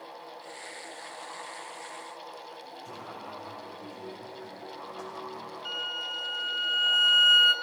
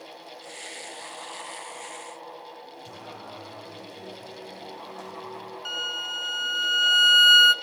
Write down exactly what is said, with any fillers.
(no speech)